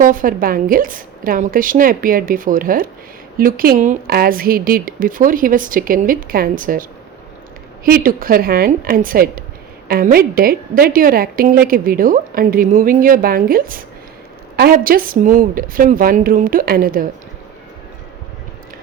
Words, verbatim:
of her bangles, Ramakrishna appeared before her, looking as he did before he was stricken with cancer. He took her hand and said, "Am I dead that you are acting like a widow and removing your bangles? I have just moved from one room to another."